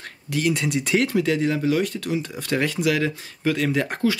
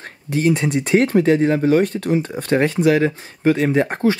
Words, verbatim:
die Intensität, mit der die Lampe leuchtet, und auf der rechten Seite wird eben der Akkustand